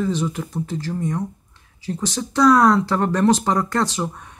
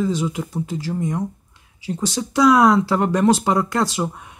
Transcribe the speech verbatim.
Vedete sotto il punteggio mio? cinquecentosettanta, vabbè, mo sparo a cazzo,